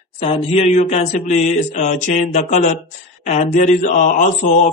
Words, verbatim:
And here you can simply uh, change the color, and there is uh, also